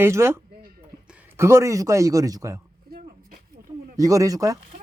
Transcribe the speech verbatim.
해줘요? 네, 네. 그거를 해줄까요? 이거를 해줄까요? 그냥 어떤 거나 이거를 해줄까요?